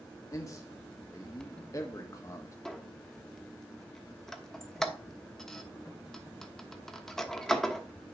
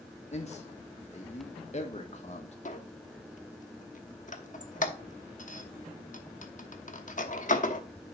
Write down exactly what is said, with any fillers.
instantly. They use every contour.